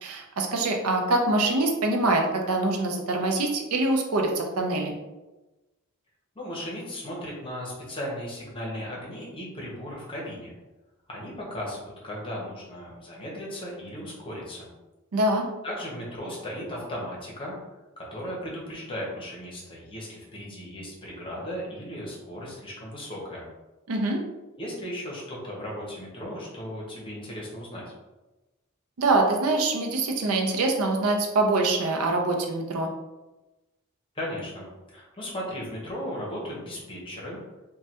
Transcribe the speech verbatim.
А скажи, а как машинист понимает, когда нужно затормозить или ускориться в тоннеле? Ну, машинист смотрит на специальные сигнальные огни и приборы в кабине. Они показывают, когда нужно замедлиться или ускориться. Да. Также в метро стоит автоматика, которая предупреждает машиниста, если впереди есть преграда или скорость слишком высокая. Мгм. Есть ли еще что-то в работе метро, что тебе интересно узнать? Да, ты знаешь, мне действительно интересно узнать побольше о работе в метро. Конечно. Ну смотри, в метро работают диспетчеры.